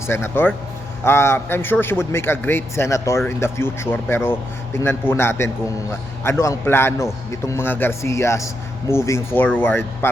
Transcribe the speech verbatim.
Senator. Uh, I'm sure she would make a great senator in the future, pero tingnan po natin kung ano ang plano nitong mga Garcias moving forward.